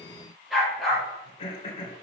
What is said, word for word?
(no speech)